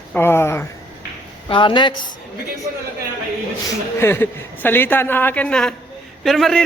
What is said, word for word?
Ah, uh, uh, next. Bigay mo na lang kaya kayo. Salita na akin na. Pero